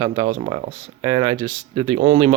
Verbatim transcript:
ten thousand miles, and I just, they're the only